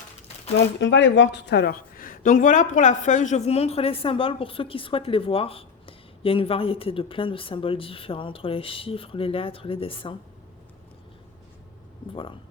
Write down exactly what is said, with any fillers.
Donc, on va les voir tout à l'heure. Donc voilà pour la feuille, je vous montre les symboles pour ceux qui souhaitent les voir. Il y a une variété de plein de symboles différents entre les chiffres, les lettres, les dessins. Voilà.